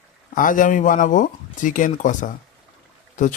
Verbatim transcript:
আজ আমি বানাবো চিকেন কষা। তো